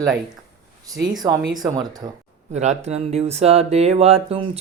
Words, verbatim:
Like. Shri Swami Samarth. रात्रंदिवसा देवा तुमची